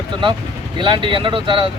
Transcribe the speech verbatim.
ఇలాంటి ఎన్నడూ